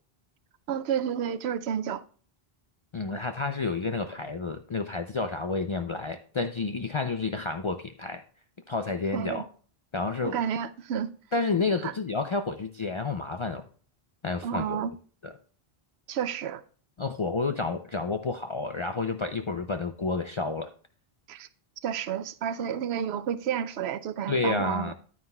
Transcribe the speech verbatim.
哦，对对对，就是尖叫。嗯，它它是有一个那个牌子，那个牌子叫啥我也念不来，但是一一看就是一个韩国品牌，泡菜煎对，饺，然后是，我感觉，哼，但是你那个自己要开火去煎，好麻烦哦，还要放油什么嗯，的，确实，那火候又掌握掌握不好，然后就把一会儿就把那个锅给烧了。确实，而且那个油会溅出来，就感觉对白茫茫。呀，